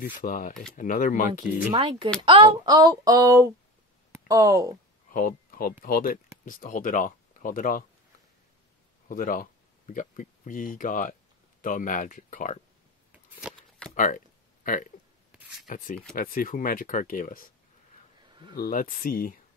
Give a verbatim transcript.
Fly. Another monkey. monkey. My goodness. Oh, oh, oh, oh. Hold, hold, hold it. Just hold it all. Hold it all. Hold it all. We got, we, we got the Magikarp. All right, all right. Let's see. Let's see who Magikarp gave us. Let's see